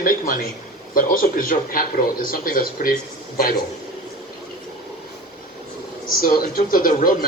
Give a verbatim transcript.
make money, but also preserve capital is something that's pretty vital. So in terms of the roadmap,